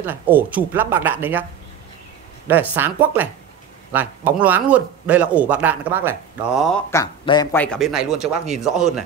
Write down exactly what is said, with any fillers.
này, ổ chụp lắp bạc đạn đây nhá. Đây sáng quắc này. Này, bóng loáng luôn. Đây là ổ bạc đạn các bác này. Đó, cả đây em quay cả bên này luôn cho các bác nhìn rõ hơn này.